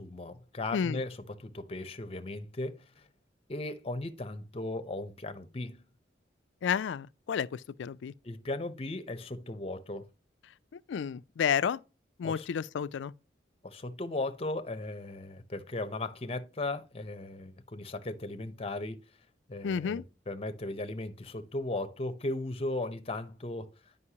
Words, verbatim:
carne, mm. soprattutto pesce ovviamente, e ogni tanto ho un piano B. Ah, qual è questo piano B? Il piano B è il sottovuoto. Mh, vero? Ho s Molti lo salutano. ho sottovuoto, ehm, perché ho una macchinetta, ehm, con i sacchetti alimentari, Mh-mh. ehm, per mettere gli alimenti sottovuoto che uso ogni tanto